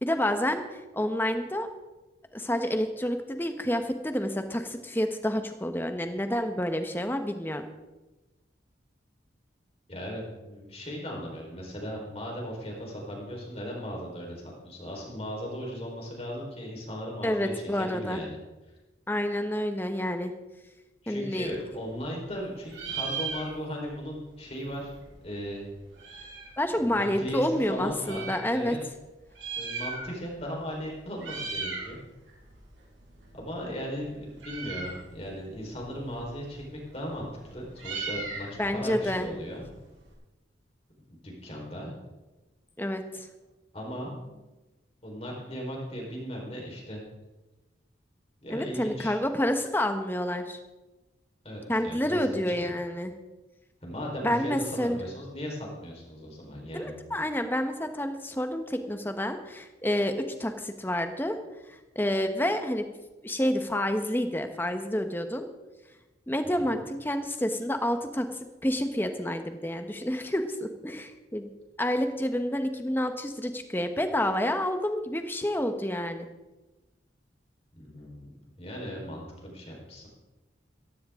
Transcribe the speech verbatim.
Bir de bazen online'da sadece elektronikte değil kıyafette de mesela taksit fiyatı daha çok oluyor. Ne, neden böyle bir şey var bilmiyorum. Ya evet, şeyi de anlamıyorum. Mesela madem o fiyata satabiliyorsun neden mağazada öyle satmıyorsun? Asıl mağazada ucuz olması lazım ki insanları mağazaya Evet bu çekelim arada. yani. Aynen öyle yani. Çünkü Hani online'da çünkü kargo margo hani bunun şeyi var. E, daha çok maliyetli nakliyesi olmuyor mu falan var. aslında? Evet. Evet. Böyle mantıken daha maliyetli olması gerekiyor. Ama yani bilmiyorum. Yani insanları mağazaya çekmek daha mantıklı. Sonuçta nakit para Bence akışı de. oluyor dükkanda. Evet. Ama o nakliye makliye bilmem ne işte. Ya Evet hani ilginç. kargo parası da almıyorlar. Evet yani Kendileri nasıl bir ödüyor şey? yani. E madem o Ben fiyata mesela satabiliyorsunuz niye satmıyorsunuz o zaman değil mi? yani? Değil mi? Aynen. Ben mesela tableti sordum Teknosa'da. Ee, üç taksit vardı. Ee, ve hani şeydi faizliydi. Faizli ödüyordum. Hı hı. MediaMarkt'ın kendi sitesinde altı taksit peşin fiyatınaydı bir de yani düşünebiliyor musun? Aylık cebimden iki bin altı yüz lira çıkıyor. Ya bedavaya aldım gibi bir şey oldu yani. Hmm. Yani mantıklı bir şey yapmışsın.